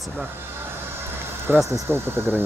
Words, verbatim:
Да. Красный столб — это граница.